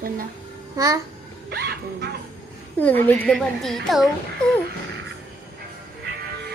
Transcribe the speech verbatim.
Ito na. Ha? Ito na. Malamig naman dito.